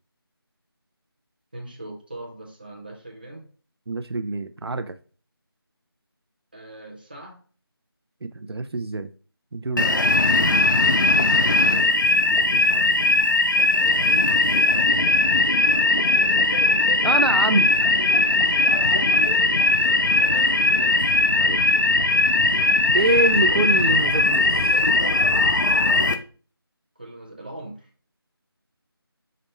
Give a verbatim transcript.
تمشي وبتقف بس ما عندهاش رجلين. ملهاش رجلين، عرجل. آه ساعة. ايه ده، انت عرفت ازاي؟ اديله نقطة. انا يا عم. ايه اللي كل ما زاد كل ما زاد العمر.